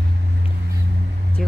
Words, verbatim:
chứ